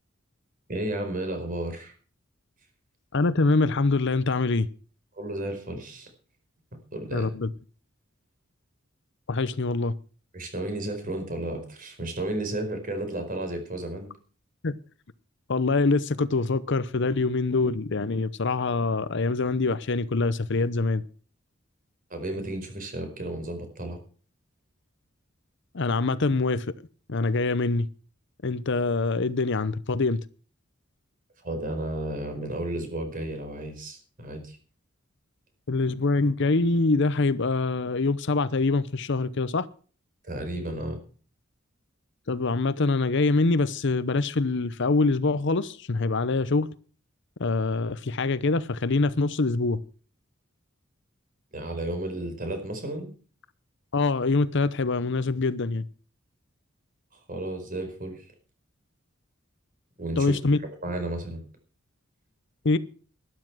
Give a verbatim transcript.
ايه يا عم، ايه الاخبار؟ انا تمام الحمد لله. انت عامل ايه؟ كله زي الفل. الحمد يا لله. رب. وحشني والله. مش ناويين نسافر وانت ولا اكتر؟ مش ناويين نسافر كده نطلع طلعه زي بتوع زمان؟ والله لسه كنت بفكر في ده اليومين دول، يعني بصراحة ايام زمان دي وحشاني، كلها سفريات زمان. طب ايه، ما تيجي نشوف الشباب كده ونظبط طلعه؟ انا عامة موافق، انا جاية مني. انت ايه الدنيا عندك، فاضي امتى؟ فاضي انا من اول الاسبوع الجاي لو عايز عادي. الاسبوع الجاي ده هيبقى يوم سبعة تقريبا في الشهر كده، صح؟ تقريبا اه. طب عامة انا جاية مني، بس بلاش في, ال... في اول اسبوع خالص عشان هيبقى عليا شغل. آه في حاجة كده، فخلينا في نص الاسبوع. يعني على يوم الثلاث مثلا. اه يوم التلات هيبقى مناسب جدا يعني. خلاص زي الفل. طب ونشوف ايش مين تمام. معانا مثلا. ايه؟